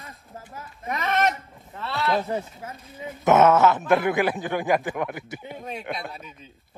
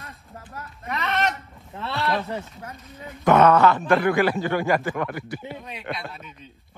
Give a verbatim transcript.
Kan. Kan. Kan. Ntar lu kalian jurung nyate mari. Mereka tadi di.